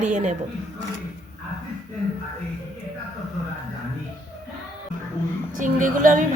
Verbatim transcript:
দিয়ে নেব। চিংড়িগুলো আমি